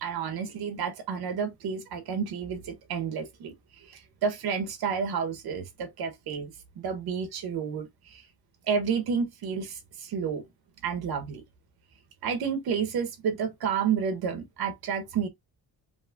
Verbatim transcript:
And honestly, that's another place I can revisit endlessly. The French style houses, the cafes, the beach road, everything feels slow and lovely. I think places with a calm rhythm attracts me